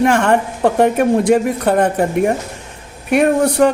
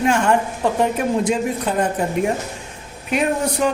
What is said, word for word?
हाथ पकड़ के मुझे भी खड़ा कर दिया। फिर उस वक्त